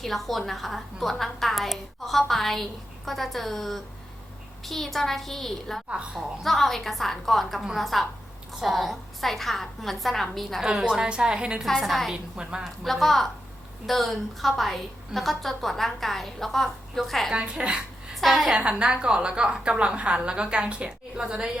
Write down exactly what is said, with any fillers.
ทีละคนนะคะตรวจร่างกายพอเข้าไปก็จะเจอพี่เจ้าหน้าที่แล้วฝากของต้องเอาเอกสารก่อนกับโทรศัพท์ของใส่ถาดเหมือนสนามบินนะทุกคนใช่ใช่ให้นึกถึงสนามบินเหมือนมากแล้วก็เดินเข้าไปแล้วก็จะตรวจร่างกายแล้วก็ยกแขนกางแขนกางแขนหันหน้าก่อนแล้วก็กำลังหันแล้วก็กางแขนเราจะได้